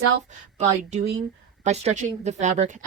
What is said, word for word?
yourself by doing, by stretching the fabric